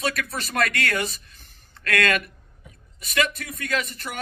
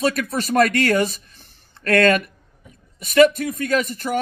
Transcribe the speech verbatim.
looking for some ideas. And step two for you guys to try